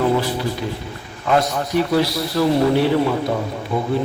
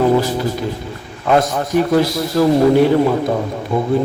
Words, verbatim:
নমস্তুতে। আস্তিকস্য মুনির্মতা ভগিনী